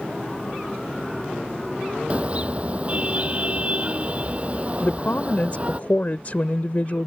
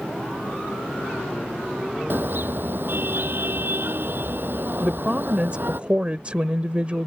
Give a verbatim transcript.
The prominence accorded to an individual